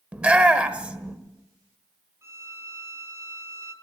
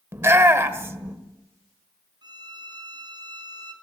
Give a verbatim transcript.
Ass!